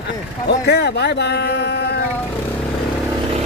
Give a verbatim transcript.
Okay, bye bye.